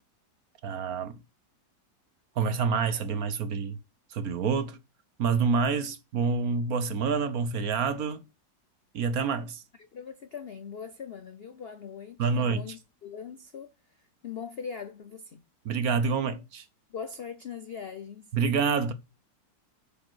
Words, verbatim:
para conversar mais, saber mais sobre, sobre o outro. Mas no mais, bom, boa semana, bom feriado e até mais. Para você também. Boa semana, viu? Boa Boa noite, bom noite. descanso e um bom feriado para você. Obrigado igualmente. Boa sorte nas viagens. Obrigado.